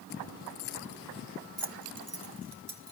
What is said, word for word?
(no speech)